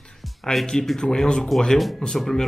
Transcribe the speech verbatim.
a equipe que o Enzo correu no seu primeiro